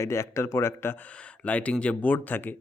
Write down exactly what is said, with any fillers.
এটা একটার পর একটা লাইটিং যে বোর্ড থাকে